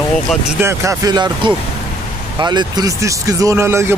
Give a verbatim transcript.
Ovqat juda ham kafelar ko'p. Hali turistik zonalarga